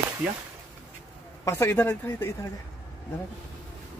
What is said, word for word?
या पास इधर इधर इधर इधर इधर